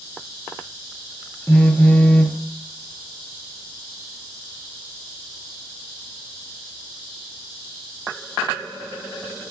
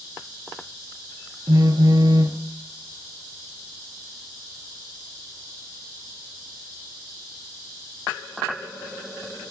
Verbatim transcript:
(no speech)